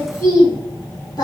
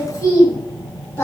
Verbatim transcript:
seed